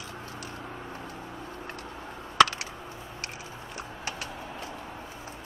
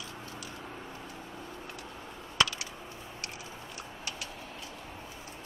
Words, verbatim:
(no speech)